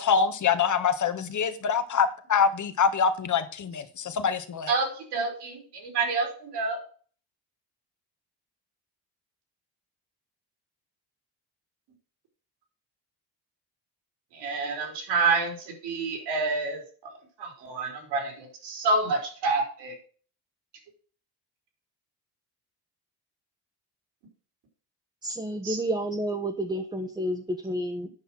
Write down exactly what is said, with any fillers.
home, so y'all know how my service gets. But I'll pop. I'll be. I'll be off in like two minutes. So somebody else can go ahead. Okie dokie. Anybody else can go. And I'm trying to be as. Oh, come on! I'm running into so much traffic. So, do we all know what the difference is between